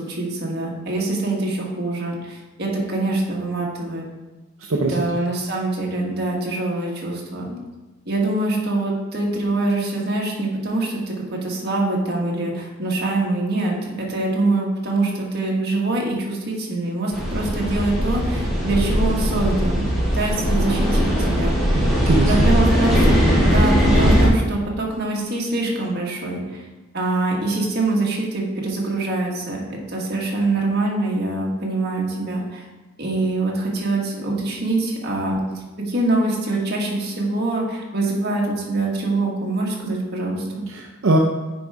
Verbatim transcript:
случиться, да. А если станет еще хуже? И это, конечно, выматывает. сто процентов. Это на самом деле, да, тяжелое чувство. Я думаю, что вот ты тревожишься, знаешь, не потому, что ты какой-то слабый там или внушаемый, нет. Это, я думаю, потому что ты живой и чувствительный. Мозг просто делает то, для чего он создан. Пытается защитить тебя. Проблема в том, что, да, проблема в том, что поток новостей слишком большой, а, и система защиты перезагружается. Это совершенно нормально, я понимаю тебя. И вот хотелось уточнить, а какие новости вот чаще всего вызывают у тебя тревогу? Можешь сказать, пожалуйста? А,